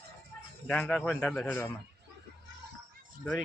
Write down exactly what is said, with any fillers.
ધ્યાન રાખો ને ધાબા ચડવામાં. દોરી